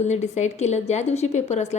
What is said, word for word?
decide केलं ज्या दिवशी पेपर असला